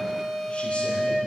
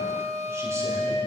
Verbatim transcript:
she said.